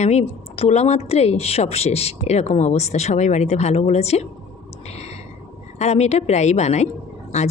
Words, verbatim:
আমি তোলা মাত্রই সব শেষ, এরকম অবস্থা। সবাই বাড়িতে ভালো বলেছে, আর আমি এটা প্রায়ই বানাই।